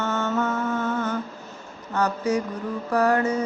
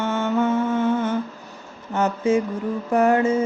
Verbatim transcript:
ਆਪੇ ਗੁਰੂ ਪੜ